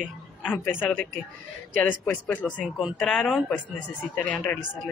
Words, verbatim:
A pesar de que ya después pues los encontraron, pues necesitarían realizarles